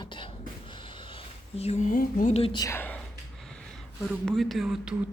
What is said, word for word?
Йому будуть робити отут